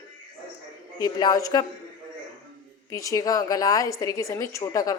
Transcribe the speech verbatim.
ये ब्लाउज का पीछे का गला है, इस तरीके से हमें छोटा कर